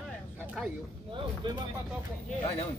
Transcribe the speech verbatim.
Já caiu. Não, vem mais pra trás um pouquinho. Vai não.